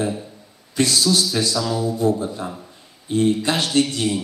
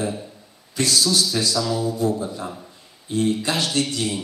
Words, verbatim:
присутствие самого Бога там. И каждый день